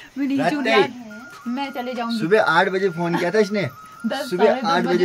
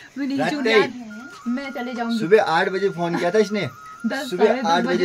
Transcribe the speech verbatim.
मैं नहीं, मैं चले जाऊंगी। सुबह आठ बजे फोन किया था इसने, सुबह आठ बजे